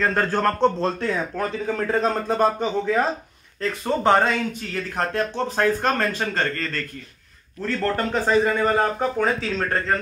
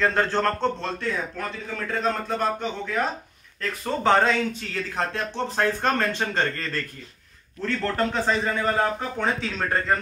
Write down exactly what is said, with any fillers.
के अंदर जो हम आपको बोलते हैं पौने तीन का मीटर का मतलब आपका हो गया एक सौ बारह इंची। ये दिखाते हैं आपको साइज का मेंशन करके। ये देखिए पूरी बॉटम का साइज रहने वाला आपका पौने तीन मीटर के अंदर।